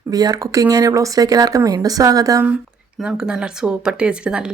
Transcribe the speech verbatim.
V R cooking and വ്ളോഗ്സിലേക്ക് എല്ലാവർക്കും വീണ്ടും സ്വാഗതം. നമുക്ക് നല്ല സൂപ്പർ ടേസ്റ്റ് നല്ല